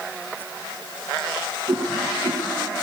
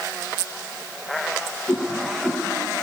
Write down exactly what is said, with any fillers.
(no speech)